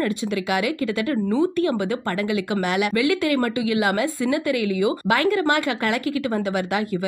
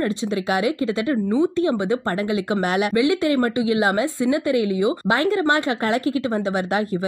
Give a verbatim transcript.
நடிச்சிருந்திருக்காரு. கிட்டத்தட்ட நூத்தி ஐம்பது படங்களுக்கு மேல வெள்ளித்திரை மட்டும் இல்லாம சின்ன திரையிலயும் பயங்கரமாக கலக்கிக்கிட்டு வந்தவர் தான் இவர்.